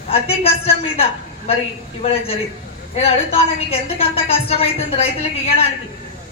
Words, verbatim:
అతి కష్టం మీద మరి ఇవ్వడం జరిగింది. నేను అడుగుతాను, మీకు ఎందుకంత కష్టం అవుతుంది రైతులకు ఇవ్వడానికి?